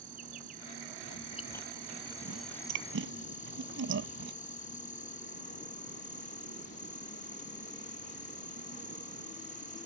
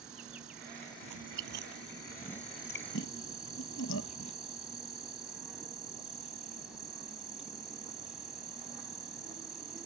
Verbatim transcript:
(no speech)